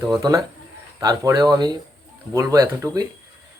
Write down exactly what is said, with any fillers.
হতো না। তারপরেও আমি বলবো এতটুকুই,